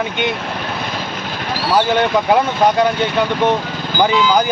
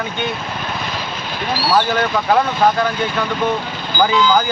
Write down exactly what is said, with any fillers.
మాదిగల యొక్క కళను సాకారం చేసినందుకు మరి మాది